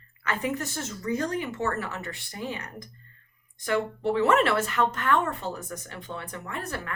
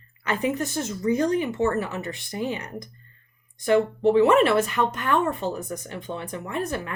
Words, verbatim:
I think this is really important to understand. So what we want to know is, how powerful is this influence, and why does it matter?